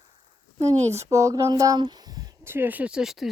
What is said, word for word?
No nic, bo oglądam, czy jeszcze coś tu